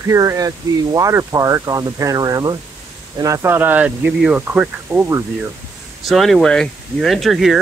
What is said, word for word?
Here at the water park on the panorama, and I thought I'd give you a quick overview. So anyway, you enter here.